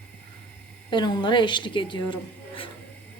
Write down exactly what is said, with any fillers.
Ben onlara eşlik ediyorum.